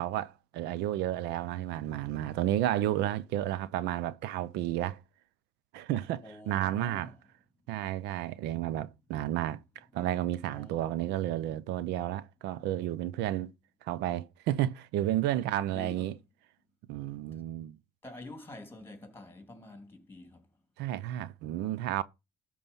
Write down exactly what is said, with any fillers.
เขาก็เอออายุเยอะแล้วนะที่ผ่านมามาตัวนี้ก็อายุแล้วเยอะแล้วครับประมาณแบบเก้าปีละ โอ้ นานมากใช่ใช่เลี้ยงมาแบบนานมากตอนแรกก็มีสามตัวตอนนี้ก็เหลือเหลือตัวเดียวละก็เอออยู่เป็นเพื่อนเขาไปอยู่เป็นเพื่อนกันอะไรอย่างนี้อืมแต่อายุไข่ส่วนใหญ่กระต่ายนี่ประมาณกี่ปีครับ ใช่ถ้าอืมถ้าเอา